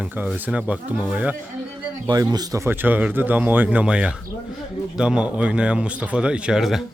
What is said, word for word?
Kahvesine baktım havaya. Bay Mustafa çağırdı dama oynamaya. Dama oynayan Mustafa da içeride.